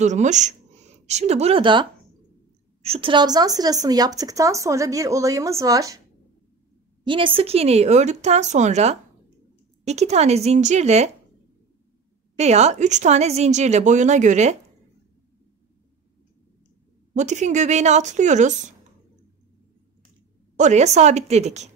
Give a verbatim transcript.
durmuş. Şimdi burada şu trabzan sırasını yaptıktan sonra bir olayımız var. Yine sık iğneyi ördükten sonra iki tane zincirle veya üç tane zincirle boyuna göre motifin göbeğine atlıyoruz. Oraya sabitledik.